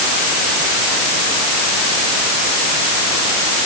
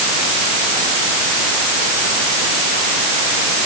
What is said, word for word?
(no speech)